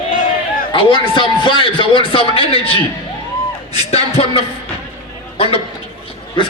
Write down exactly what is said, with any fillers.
I want some vibes. I want some energy. Stamp on the on the. Let's